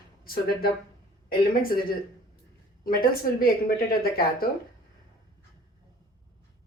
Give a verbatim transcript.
so that the elements, that is, metals will be accumulated at the cathode.